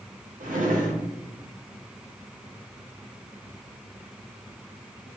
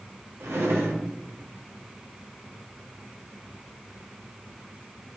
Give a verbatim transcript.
(no speech)